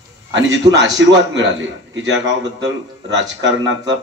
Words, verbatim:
आणि जिथून आशीर्वाद मिळाले की ज्या गावाबद्दल राजकारणाचा